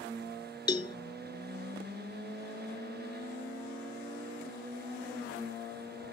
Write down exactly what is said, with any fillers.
(no speech)